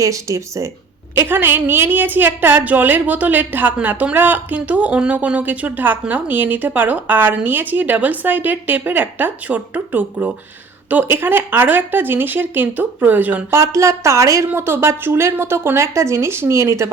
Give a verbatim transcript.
কেশ টিপসে। এখানে নিয়ে নিয়েছি একটা জলের বোতলের ঢাকনা, তোমরা কিন্তু অন্য কোনো কিছুর ঢাকনাও নিয়ে নিতে পারো। আর নিয়েছি ডাবল সাইডেড টেপের একটা ছোট্ট টুকরো। তো এখানে আরও একটা জিনিসের কিন্তু প্রয়োজন, পাতলা তারের মতো বা চুলের মতো কোনো একটা জিনিস নিয়ে নিতে পারো।